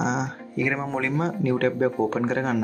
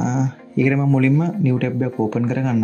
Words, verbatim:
ඊකරම මුලින්ම New tab එකක් open කරගන්න.